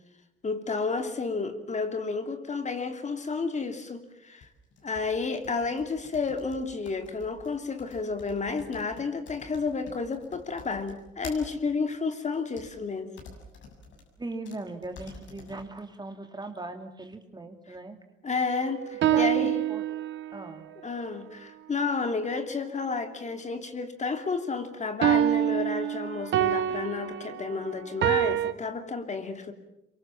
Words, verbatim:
Então, assim, meu domingo também é em função disso. Aí, além de ser um dia que eu não consigo resolver mais nada, ainda tem que resolver coisa pro trabalho. A gente vive em função disso mesmo. Vive, amiga, a gente vive em função do trabalho, infelizmente, né? É, e aí. Ah. Ah, não, amiga, eu ia te falar que a gente vive tão em função do trabalho, né? Meu horário de almoço não dá pra nada, que é demanda demais. Eu tava também refletindo.